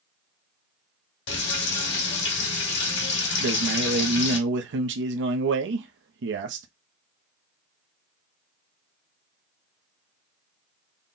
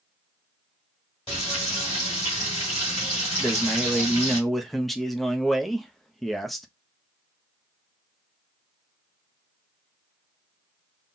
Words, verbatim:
Does my lady know with whom she is going away? He asked.